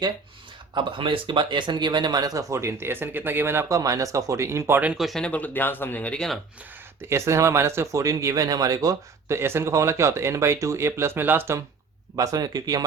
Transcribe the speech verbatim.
ठीक है। अब हमें इसके बाद एस एन गिवन है माइनस का फोर्टीन, तो एस एन कितना गिवन है आपका माइनस का फोर्टीन। इंपॉर्टेंट क्वेश्चन है, बिल्कुल ध्यान समझेंगे, ठीक है ना। तो एस एन हमारा माइनस का फोर्टीन गिवन है हमारे को, तो एस एन का फॉर्मूला क्या होता है, N by two A plus में लास्ट टर्म, बात समझ, क्योंकि हमारा